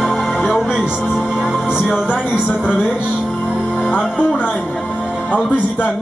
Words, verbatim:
Ja heu vist, si el Dani s'atreveix, en un any el visitant